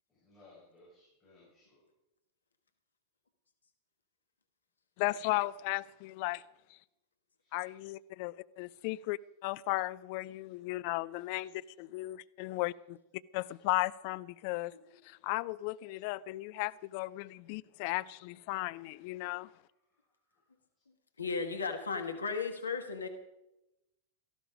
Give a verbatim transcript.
That's why I was asking you, like, are you, is it a, is it a secret, you know, as far as where you, you know, the main distribution, where you get your supplies from? Because I was looking it up, and you have to go really deep to actually find it, you know? Yeah, you got to find the grades first, and then